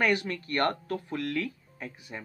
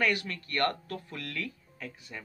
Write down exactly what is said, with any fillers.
में इसमें किया तो फुल्ली एग्जाम